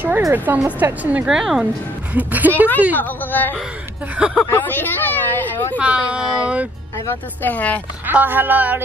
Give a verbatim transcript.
Shorter, it's almost touching the ground. Say hi, Oliver. I want to say hi. I want to say hi. I want to say hi. Oh, hello,